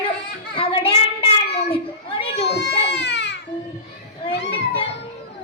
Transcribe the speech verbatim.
അവിടെ ഉണ്ടായിരുന്നു ഒരു ജ്യൂസ് എന്നിട്ട്